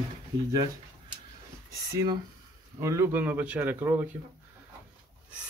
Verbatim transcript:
їдять сіно. Улюблена вечеря кроликів.